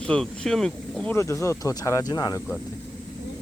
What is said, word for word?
또 수염이 구부러져서 더 자라지는 않을 것 같아.